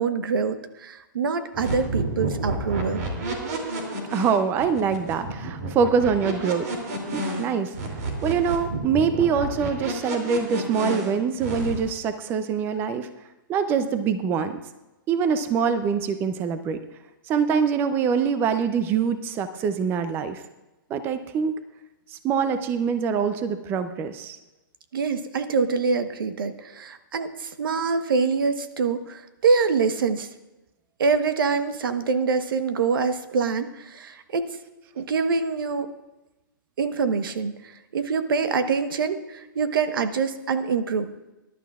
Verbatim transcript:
own growth, not other people's approval. Oh, I like that. Focus on your growth. Nice. Well, you know, maybe also just celebrate the small wins when you just success in your life, not just the big ones. Even a small wins you can celebrate. Sometimes, you know, we only value the huge success in our life. But I think small achievements are also the progress. Yes, I totally agree that. And small failures too, they are lessons. Every time something doesn't go as planned, it's giving you information. If you pay attention, you can adjust and improve.